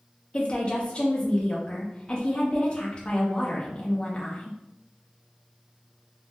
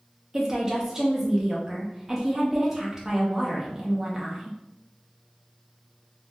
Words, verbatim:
His digestion was mediocre, and he had been attacked by a watering in one eye.